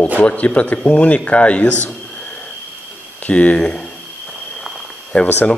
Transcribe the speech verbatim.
Voltou aqui para te comunicar isso, que é, você não